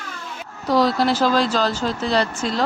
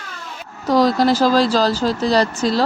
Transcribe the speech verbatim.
তো এখানে সবাই জল সইতে যাচ্ছিল।